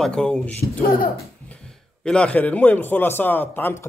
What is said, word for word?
كروج الدوم الى اخره. المهم الخلاصه الطعام